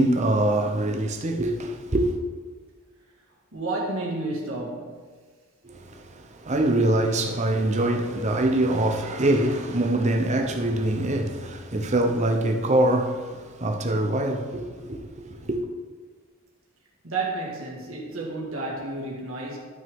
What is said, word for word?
uh, realistic. What made you stop? I realized I enjoyed the idea of it more than actually doing it. It felt like a chore after a while. That makes sense. It's a good that you recognize